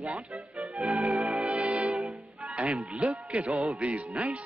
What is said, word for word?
Want? And look at all these nice